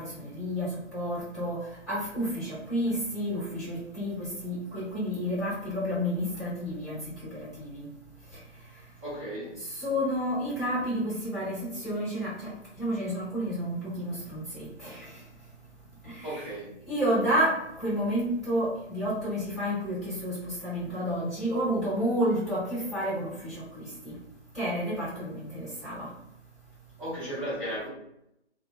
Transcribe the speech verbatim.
tesoreria, supporto, ufficio acquisti, ufficio I T, questi, quindi i reparti proprio amministrativi anziché operativi. Okay. Sono i capi di queste varie sezioni, cioè, diciamo ce ne sono alcuni che sono un pochino stronzetti. Okay. Io da quel momento di otto mesi fa in cui ho chiesto lo spostamento ad oggi ho avuto molto a che fare con l'ufficio acquisti, che era il reparto che mi interessava. Ok, cioè praticamente